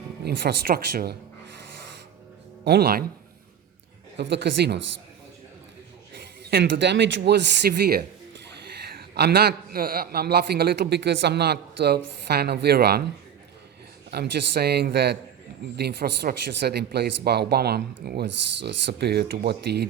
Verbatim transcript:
infrastructure online of the casinos. And the damage was severe. I'm not, uh, I'm laughing a little because I'm not a fan of Iran. I'm just saying that the infrastructure set in place by Obama was uh, superior to what the